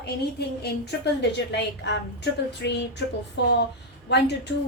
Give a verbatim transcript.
anything in triple digit, like um, triple three, triple four, one to two